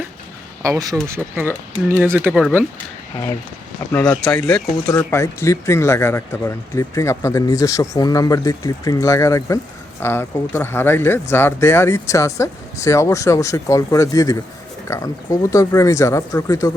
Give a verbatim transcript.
অবশ্যই অবশ্যই আপনারা নিয়ে যেতে পারবেন। আর আপনারা চাইলে কবুতরের পায়ে ক্লিপ রিং লাগায় রাখতে পারেন। ক্লিপ রিং আপনাদের নিজস্ব ফোন নাম্বার দিয়ে ক্লিপ রিং লাগায় রাখবেন। কবুতর হারাইলে যার দেওয়ার ইচ্ছা আছে সে অবশ্যই অবশ্যই কল করে দিয়ে দিবে। কারণ কবুতর প্রেমী যারা, প্রকৃত